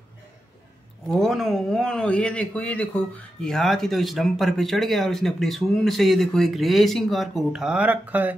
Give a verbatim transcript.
ओनो ओनो ये देखो ये देखो, ये हाथी तो इस डंपर पे चढ़ गया और इसने अपनी सूंड से ये देखो एक रेसिंग कार को उठा रखा है।